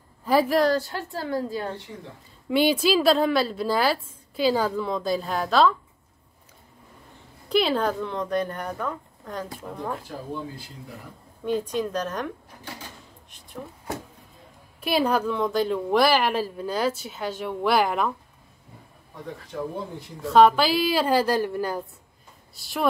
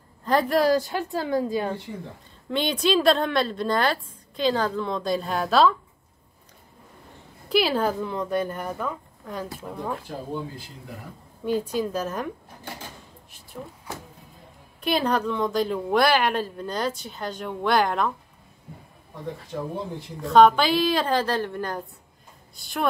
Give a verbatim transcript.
هذا شحال الثمن ديالو؟ ميتين درهم البنات. كاين هذا الموديل هذا، كاين هذا الموديل هذا، ها نتوما حتى هو ميتين درهم. ميتين درهم شفتوا. كاين هذا الموديل واعر البنات، شي حاجه واعره. هذاك حتى هو ميتين درهم. خطير هذا البنات. شتو